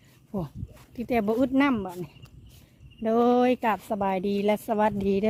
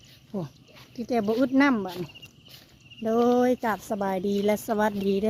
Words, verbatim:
โอ้ที่แต่บ่อึดน้ำบัดนี้โดยกับสบายดีและสวัสดี